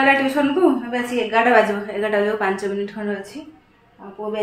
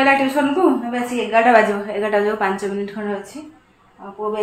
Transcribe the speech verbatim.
tuition को बस एगारटा बाजो एगारटा बाजो पांच मिनिट खंड अच्छी पु